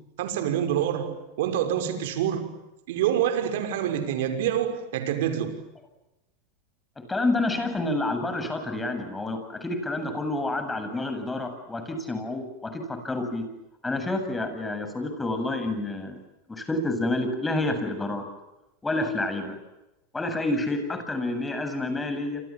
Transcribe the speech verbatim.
خمسة مليون دولار وانت قدامه ست شهور، يوم واحد تعمل حاجه من الاثنين، يا تبيعه يا تجدد له. الكلام ده انا شايف ان اللي على البر شاطر يعني، ما هو اكيد الكلام ده كله هو عدى على دماغ الاداره واكيد سمعوه واكيد فكروا فيه. انا شايف يا يا صديقي والله ان مشكله الزمالك لا هي في ادارات ولا في لعيبه ولا في اي شيء، اكتر من ان هي ازمه ماليه